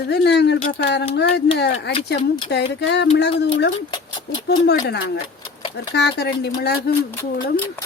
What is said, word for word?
இது நாங்கள் இப்போ பாருங்க இந்த அடித்த முட்டை இதுக்கு மிளகு தூளும் உப்பும் போட்டு நாங்கள் ஒரு காக்கரண்டி மிளகும் தூளும்